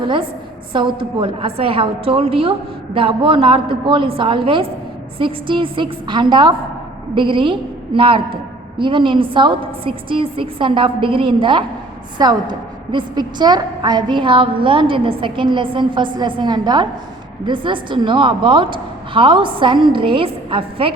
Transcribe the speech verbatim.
well as south pole. As I have told you, the above north pole is always sixty-six and a half degree north. Even in south, sixty-six and a half degree in the south. This picture uh, we have learned in the second lesson, first lesson and all. This is to know about how sun rays affect